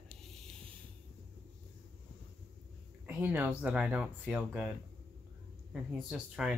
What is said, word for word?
He knows that I don't feel good, and he's just trying